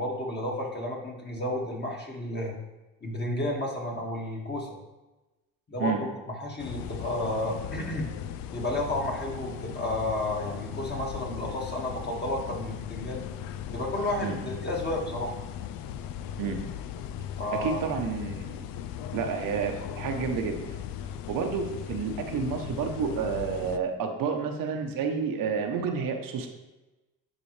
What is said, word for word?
برضه بالاضافه لكلامك ممكن يزود المحشي البتنجان مثلا او الكوسه. ده برضه من المحاشي اللي بتبقى بيبقى ليها طعم حلو، وبتبقى يعني الكوسه مثلا بالاخص انا بفضلها اكتر من البتنجان. بيبقى كل واحد ليه اذواق بصراحه. مم. اكيد ف طبعا. لا هي حاجه جامده جدا. وبرضو في الاكل المصري برضو آه، اطباق مثلا زي آه، ممكن هي صوص